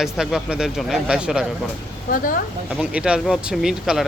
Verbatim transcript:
price থাকবে আপনাদের জন্য বাইশশো টাকা করে এবং এটা আসবে হচ্ছে মিন্ট কালার